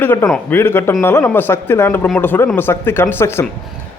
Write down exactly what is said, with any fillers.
வீடு கட்டணும். வீடு கட்டணும்னாலும் நம்ம சக்தி லேண்ட் ப்ரமோட்டர்ஸோட நம்ம சக்தி கன்ஸ்ட்ரக்ஷன்